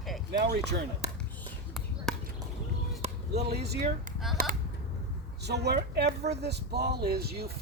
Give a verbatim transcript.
Okay. Now return it. A little easier? Uh-huh. So wherever this ball is, you